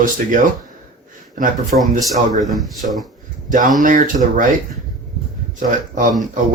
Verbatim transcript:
supposed to go, and I perform this algorithm. So down there to the right, so I, um, away